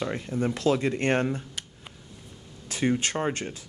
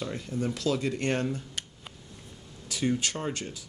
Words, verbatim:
sorry, and then plug it in to charge it.